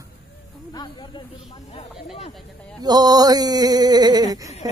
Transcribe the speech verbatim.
Yoi.